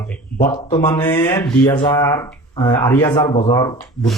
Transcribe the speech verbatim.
বর্তমানে দুই হাজার আড়াই হাজার গজর